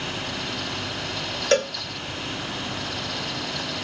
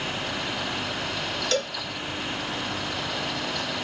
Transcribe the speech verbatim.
(no speech)